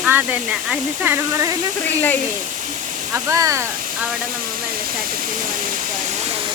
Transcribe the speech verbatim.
അതന്നെ അതിന് സാധനം പറയല് ഫ്രീ ലൈഫ്. അപ്പൊ അവിടെ നമ്മൾ വെള്ളച്ചാട്ടത്തിൽ വന്നിട്ടാണ് ഞങ്ങൾ